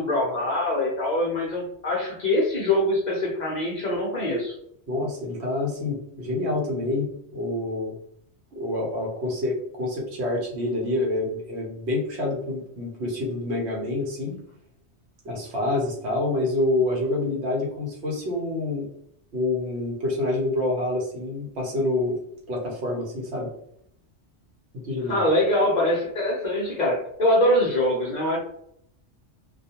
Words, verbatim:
Brawlhalla e tal, mas eu acho que esse jogo especificamente eu não conheço. Nossa, ele tá, assim, genial também. O, o, a, a concept, concept art dele ali é, é bem puxado pro, pro estilo do Mega Man, assim, as fases e tal, mas o, a jogabilidade é como se fosse um, um personagem do Brawlhalla, assim, passando plataforma, assim, sabe? Muito Ah, genial. legal, parece interessante, cara. Eu adoro os jogos, né?